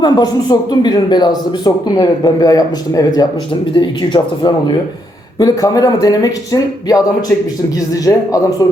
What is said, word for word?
Ben başımı soktum birinin belası. Bir soktum, evet ben bir ay yapmıştım, evet yapmıştım. Bir de iki üç hafta falan oluyor. Böyle kameramı denemek için bir adamı çekmiştim gizlice. Adam sonra